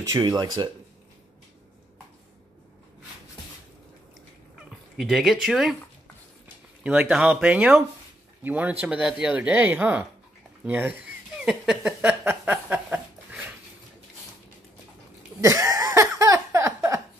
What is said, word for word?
Chewy likes it. You dig it, Chewy? You like the jalapeno? You wanted some of that the other day, huh? Yeah.